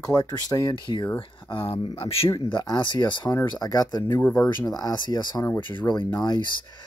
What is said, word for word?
collector stand here. Um, I'm shooting the I C S Hunters. I got the newer version of the I C S Hunter, which is really nice.